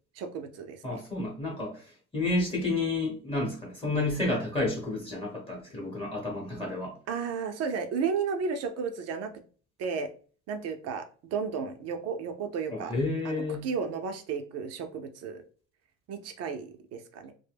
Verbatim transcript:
植物ですね。あ、そうなん、なんかイメージ的になんですかね、そんなに背が高い植物じゃなかったんですけど、僕の頭の中では。ああ、そうですね。上に伸びる植物じゃなくて、なんていうか、どんどん横、横というあ、か、あのへえ。茎を伸ばしていく植物に近いですかね。